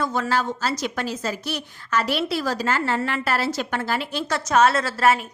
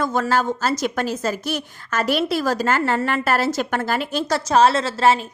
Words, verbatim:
ఉన్నావు అని చెప్పనేసరికి అదేంటి వదిన నన్ను అంటారని చెప్పను కానీ ఇంకా చాలు రుద్రాని